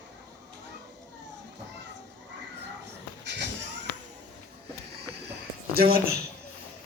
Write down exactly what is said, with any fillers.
Jangan